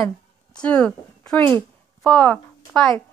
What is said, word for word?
One, two, three, four, five.